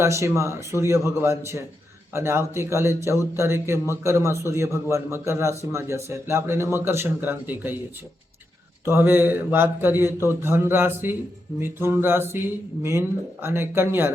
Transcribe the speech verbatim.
રાશિમાં સૂર્ય ભગવાન છે અને આવતીકાલે ચૌદ તારીખે મકરમાં સૂર્ય ભગવાન મકર રાશિમાં જશે, એટલે આપણે એને મકર સંક્રાંતિ કહીએ છીએ. તો હવે વાત કરીએ તો ધન રાશિ, મિથુન રાશિ, મીન અને કન્યા